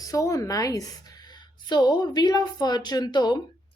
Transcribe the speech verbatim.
So nice. So we'll of ఫార్చ్యూన్తో